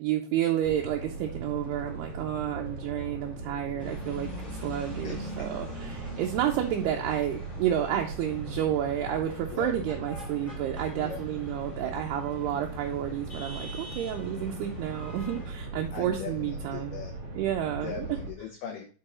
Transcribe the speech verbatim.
You feel it like it's taking over. I'm like, oh, I'm drained. I'm tired. I feel like sluggish. So it's not something that I, you know, actually enjoy. I would prefer to get my sleep, but I definitely know that I have a lot of priorities when I'm like, okay, I'm losing sleep now. I'm I forcing me definitely get time. that. Yeah. Definitely get it. It's funny.